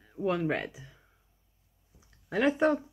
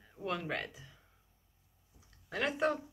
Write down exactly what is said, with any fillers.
one red. And I thought,